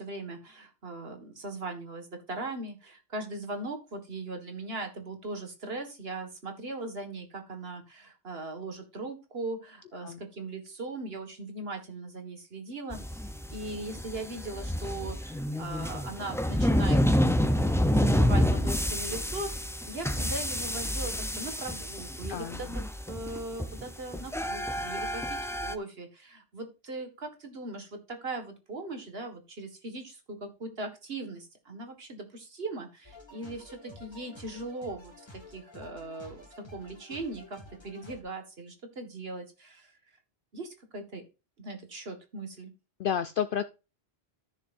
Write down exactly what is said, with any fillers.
время, а, созванивалась с докторами. Каждый звонок вот ее для меня это был тоже стресс. Я смотрела за ней, как она, а, ложит трубку, а, с Да. каким лицом. Я очень внимательно за ней следила. И если я видела, что, а, она начинает закрывать ладошками лицо, я всегда ее выводила как-то на прогулку или Так. куда-то, э, куда-то на кухню, или попить кофе. Вот, э, как ты думаешь, вот такая вот помощь, да, вот через физическую какую-то активность, она вообще допустима? Или все-таки ей тяжело вот в таких, э, в таком лечении как-то передвигаться или что-то делать? Есть какая-то на этот счет мысль? Да, сто